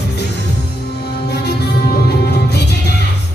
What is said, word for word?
(no speech)